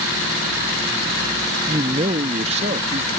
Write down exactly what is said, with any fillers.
You know yourself.